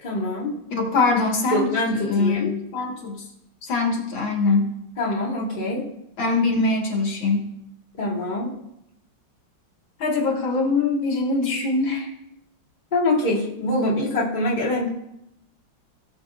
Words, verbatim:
Tamam. Yok pardon sen Yok, ben tut. e, tutayım. sen tut. Sen tut aynen. Tamam, okey. Ben bilmeye çalışayım. Tamam. Hadi bakalım birini düşün. Ben okey. Buldum ilk aklıma gelen.